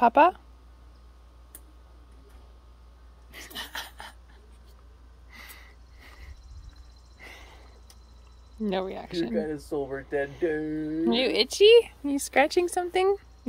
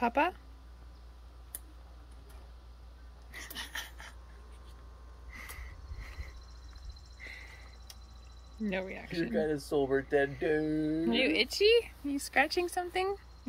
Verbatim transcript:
Papa? No reaction. You got a silver tender. You itchy? You scratching something?